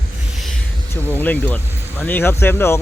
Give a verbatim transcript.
ชั่วโมงเร่งด่วนวันนี้ครับเซมดอก